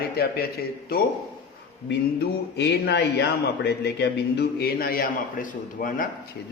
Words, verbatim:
રીતે આપ્યા છે તો બિંદુ એ ના યામ આપણે એટલે કે આ બિંદુ એ ના યામ આપણે શોધવાના છે।